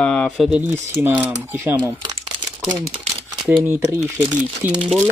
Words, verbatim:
fedelissima, diciamo, contenitrice di Timball.